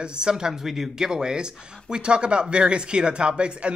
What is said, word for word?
Sometimes we do giveaways. We talk about various keto topics, and